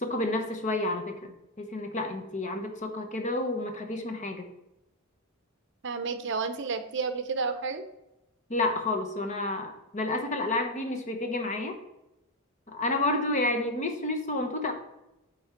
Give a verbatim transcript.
ثقة بالنفس شوية على فكرة، تحسي انك لا انتي عندك ثقة كده وما تخافيش من حاجة. فاهماكي. هو انتي لعبتيه قبل كده او حاجة؟ لا خالص، وانا للأسف الألعاب دي مش بتيجي معايا. انا برضو يعني مش مش صغنطوطة